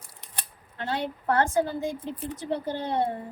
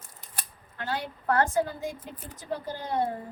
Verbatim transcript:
ஆனா பார்சல் வந்து இப்படி பிரிச்சு பாக்குற